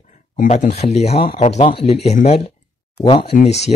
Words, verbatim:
ومن بعد نخليها عرضة للإهمال والنسيان.